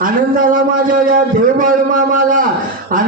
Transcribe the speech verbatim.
आनंदाला माझ्या या देवबाळ मामाला